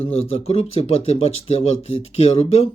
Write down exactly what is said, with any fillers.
Ну, та корупція, потім, бачите, от таке робив.